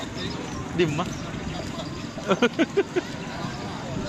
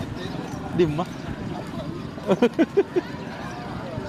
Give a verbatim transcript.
Di rumah.